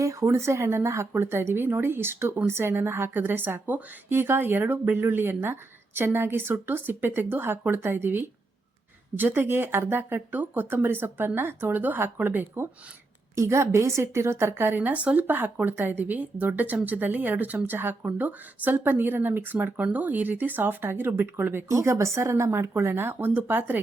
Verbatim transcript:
ಹುಣಸೆ ಹಣ್ಣನ್ನು ಹಾಕ್ಕೊಳ್ತಾ ಇದ್ದೀವಿ. ನೋಡಿ, ಇಷ್ಟು ಹುಣಸೆ ಹಣ್ಣನ್ನು ಹಾಕಿದ್ರೆ ಸಾಕು. ಈಗ ಎರಡು ಬೆಳ್ಳುಳ್ಳಿಯನ್ನು ಚೆನ್ನಾಗಿ ಸುಟ್ಟು ಸಿಪ್ಪೆ ತೆಗೆದು ಹಾಕ್ಕೊಳ್ತಾ ಇದ್ದೀವಿ. ಜೊತೆಗೆ ಅರ್ಧ ಕಟ್ಟು ಕೊತ್ತಂಬರಿ ಸೊಪ್ಪನ್ನು ತೊಳೆದು ಹಾಕ್ಕೊಳ್ಬೇಕು. ಈಗ ಬೇಯಿಸಿಟ್ಟಿರೋ ತರಕಾರಿನ ಸ್ವಲ್ಪ ಹಾಕ್ಕೊಳ್ತಾ ಇದ್ದೀವಿ. ದೊಡ್ಡ ಚಮಚದಲ್ಲಿ ಎರಡು ಚಮಚ ಹಾಕೊಂಡು ಸ್ವಲ್ಪ ನೀರನ್ನು ಮಿಕ್ಸ್ ಮಾಡಿಕೊಂಡು ಈ ರೀತಿ ಸಾಫ್ಟ್ ಆಗಿ ರುಬ್ಬಿಟ್ಕೊಳ್ಬೇಕು. ಈಗ ಬಸ್ಸಾರನ್ನ ಮಾಡ್ಕೊಳ್ಳೋಣ. ಒಂದು ಪಾತ್ರೆ